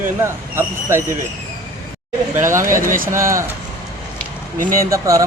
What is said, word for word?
ಅರ್ಪಿಸ್ತಾ ಇದ್ದೀವಿ. ಬೆಳಗಾವಿ ಅಧಿವೇಶನ ನಿನ್ನೆಯಿಂದ ಪ್ರಾರಂಭ